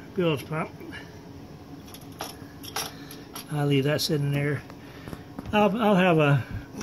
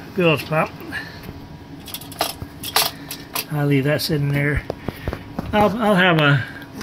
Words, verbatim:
bilge pump. I'll leave that sitting there. I'll, I'll have a